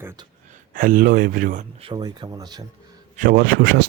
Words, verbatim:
বারাকাতুহু। Hello everyone, সবাই কেমন আছেন? সবার সুস্বাস্থ্য